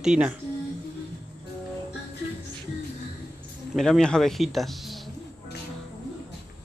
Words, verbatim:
Tina. Mira mis abejitas.